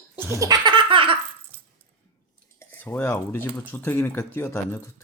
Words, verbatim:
소야, 우리 집은 주택이니까 뛰어다녀도 돼.